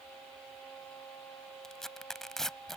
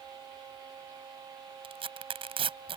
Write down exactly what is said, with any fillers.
(no speech)